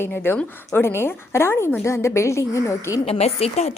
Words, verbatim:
உடனே ராணி வந்து அந்த பில்டிங்கை நோக்கி நம்ம சித்தார்த்